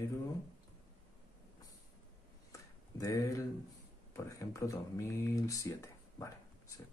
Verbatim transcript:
del, por ejemplo, dos mil siete. Vale,